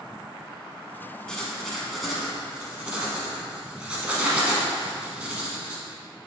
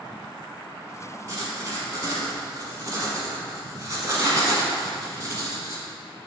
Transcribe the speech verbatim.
(no speech)